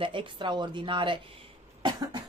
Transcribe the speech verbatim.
extraordinare